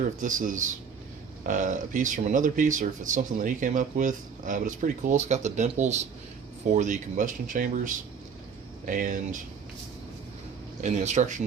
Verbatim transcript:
If this is uh, a piece from another piece or if it's something that he came up with, uh, but it's pretty cool. It's got the dimples for the combustion chambers, and in the instructions